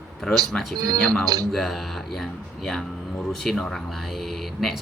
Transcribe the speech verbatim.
Terus majikannya mau nggak yang yang ngurusin orang lain. Nek